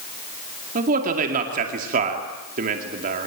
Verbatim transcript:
Of what are they not satisfied? Demanded the Baron.